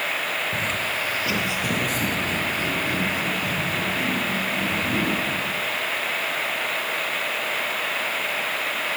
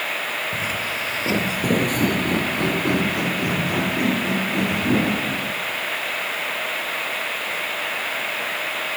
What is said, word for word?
(no speech)